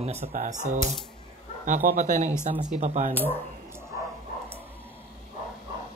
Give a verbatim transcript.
nasa taas. So, nakakuha pa tayo ng isa maski pa paano.